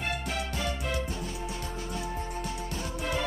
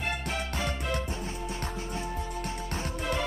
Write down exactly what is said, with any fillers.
(no speech)